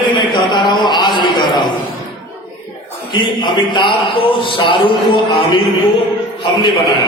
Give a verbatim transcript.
मैं कहता रहा हूं, आज भी कह रहा हूं कि अमिताभ को, शाहरुख को, आमिर को हमने बनाया।